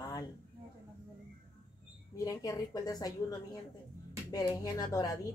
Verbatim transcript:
Miren qué rico el desayuno, mi gente. Berenjena doradita.